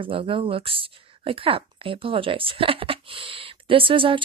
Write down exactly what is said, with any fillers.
logo looks like crap. I apologize. This was October